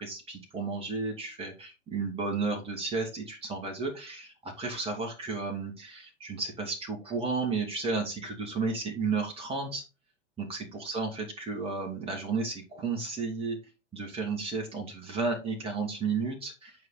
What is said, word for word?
précipites pour manger, tu fais une bonne heure de sieste et tu te sens vaseux. Après, il faut savoir que, hem, je ne sais pas si tu es au courant, mais tu sais, un cycle de sommeil, c'est une heure trente. Donc c'est pour ça, en fait, que, hem, la journée, c'est conseillé de faire une sieste entre vingt et quarante minutes.